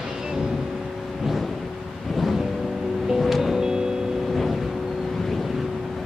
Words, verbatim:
(no speech)